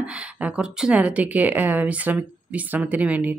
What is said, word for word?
കുറച്ച് നേരത്തേക്ക് വിശ്രമി വിശ്രമത്തിന് വേണ്ടിയിട്ട്